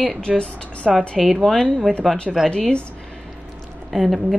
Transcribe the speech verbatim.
just sauteed one with a bunch of veggies, and I'm gonna